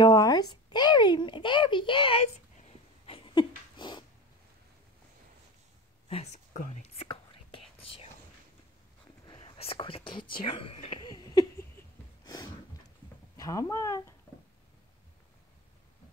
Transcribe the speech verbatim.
Yours? There he, there he is. That's gonna, it's gonna get you. It's gonna get you. Come on.